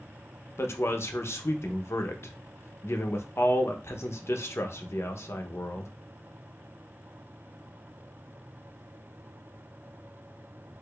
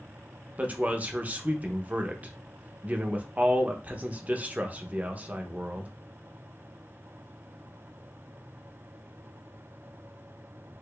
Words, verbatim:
Such was her sweeping verdict, given with all a peasant's distrust of the outside world.